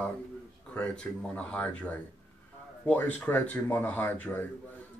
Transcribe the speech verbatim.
Creatine monohydrate. What is creatine monohydrate?